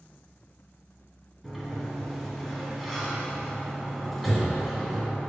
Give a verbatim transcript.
Good luck.